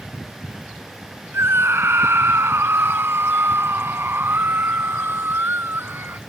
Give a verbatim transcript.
(no speech)